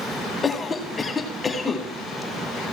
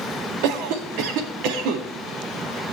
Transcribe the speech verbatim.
(no speech)